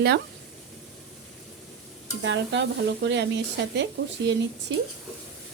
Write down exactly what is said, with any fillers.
দিলাম। ডালটাও ভালো করে আমি এর সাথে কষিয়ে নিচ্ছি।